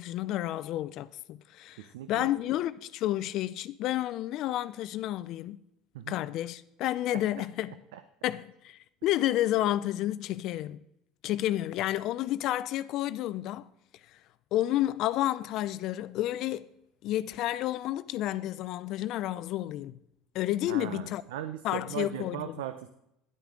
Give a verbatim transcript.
avantajına da razı olacaksın. Kesinlikle. Ben diyorum ki çoğu şey için ben onun ne avantajını alayım Hı hı. kardeş. Ben ne de ne de dezavantajını çekerim. Çekemiyorum. Yani onu bir tartıya koyduğumda onun avantajları öyle yeterli olmalı ki ben dezavantajına razı olayım. Öyle değil mi bir Ha, ta- yani bir sapma tartıya cevap koyduğum? tartısı